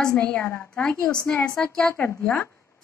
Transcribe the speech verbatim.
नहीं आ रहा था कि उसने ऐसा क्या कर दिया